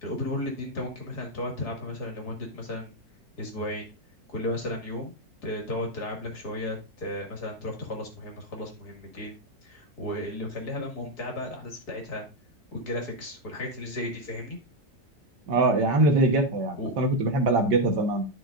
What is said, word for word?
في الاوبن وورلد دي انت ممكن مثلا تقعد تلعبها مثلا لمده مثلا اسبوعين، كل مثلا يوم تقعد تلعب لك شويه، مثلا تروح تخلص مهمه تخلص مهمتين. واللي مخليها بقى ممتعه بقى الاحداث بتاعتها والجرافيكس والحاجات اللي زي دي، فاهمني؟ اه يعني عامله زي جاتا يعني، و... انا كنت بحب العب جاتا زمان.